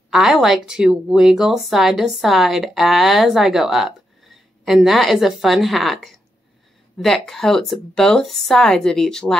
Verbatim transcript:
I like to wiggle side to side as I go up. And that is a fun hack that coats both sides of each latch.